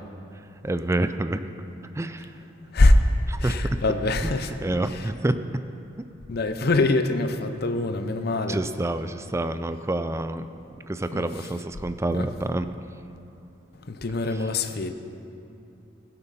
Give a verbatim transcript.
È vero, è vero. Vabbè. Eh, no. Dai, pure io te ne ho fatta una, meno male. Ci stava, ci stava, no, qua... Questa qua era abbastanza scontata in realtà. Continueremo la sfida.